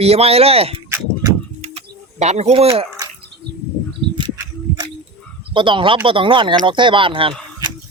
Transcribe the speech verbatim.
ปีใหม่เลยดันคู่มือบ่ต้องรับบ่ต้องนอนกันออกไทยบ้านหั่น